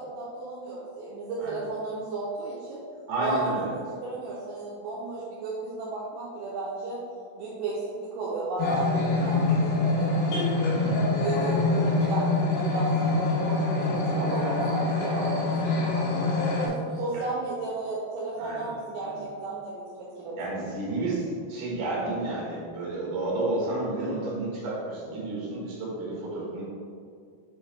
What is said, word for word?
adapte olamıyoruz. Elimizde telefonlarımız olduğu için doğanın Aynen öyle. tadını çıkaramıyoruz. Hani, bomboş bir gökyüzüne bakmak bile bence büyük bir eksiklik oluyor. Bazen diyorum kendime, "Keşke telefonumu suya gökyüzüne bırakmayıp da aslında bomboş bir açıkta olsam, bir şeye bakabilsem." Sosyal medya ve telefonlar bizi gerçekten negatif etkiledi. Yani, zihni bir s şey, gergin yani. Böyle, doğada olsan bile onun tadını çıkartmıyorsun. Gidiyorsun, işte, o benim fotoğrafımı